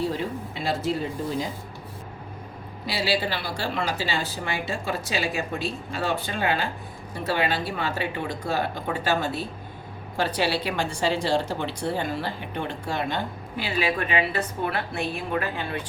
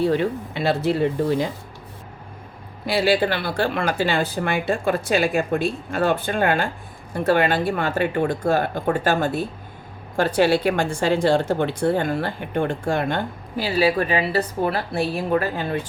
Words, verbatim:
ഈ ഒരു എനർജി ലഡുവിന്. ഇനി അതിലേക്ക് നമുക്ക് മണത്തിനാവശ്യമായിട്ട് കുറച്ച് ഏലക്കാപ്പൊടി, അത് ഓപ്ഷനിലാണ്, നിങ്ങൾക്ക് വേണമെങ്കിൽ മാത്രം ഇട്ട് കൊടുക്കുക കൊടുത്താൽ മതി. കുറച്ച് ഏലക്കയും പഞ്ചസാരയും ചേർത്ത് പൊടിച്ചത് ഞാനൊന്ന് ഇട്ട് കൊടുക്കുകയാണ്. ഇനി ഇതിലേക്ക് ഒരു രണ്ട് സ്പൂണ് നെയ്യും കൂടെ ഞാൻ ഒഴിച്ച്